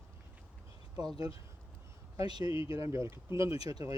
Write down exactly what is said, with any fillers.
baldır. Her şeye iyi gelen bir hareket. Bundan da üçer defa